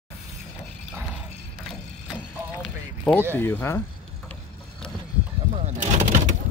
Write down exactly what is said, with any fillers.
Oh, baby. Both yeah. of you, huh? Come on, now.